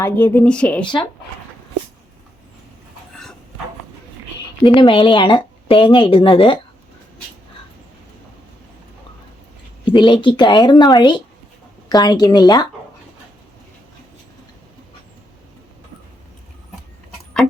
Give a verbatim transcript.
ആകിയതിന് ശേഷം ഇതിൻ്റെ മേലെയാണ് തേങ്ങ ഇടുന്നത്. ഇതിലേക്ക് കയറുന്ന വഴി കാണിക്കുന്നില്ല. ആ